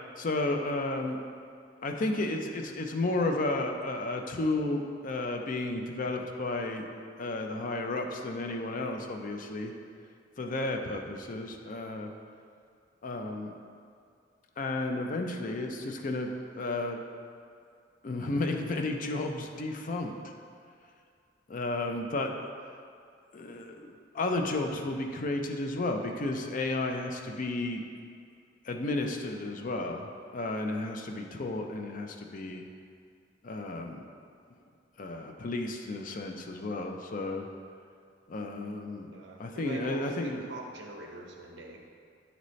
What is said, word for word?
so um, I think it's it's it's more of a, a, a tool uh, being developed by uh, the higher ups than anyone else, obviously, for their purposes. Uh, um, and eventually, it's just going to uh, make many jobs defunct. Um, but uh, other jobs will be created as well, because A I has to be administered as well, uh, and it has to be taught, and it has to be um, uh, policed in a sense as well. So um, I think I, I think.